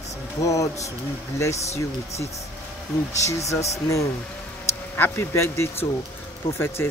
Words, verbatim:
God will bless you with it in Jesus' name. Happy birthday to Prophetess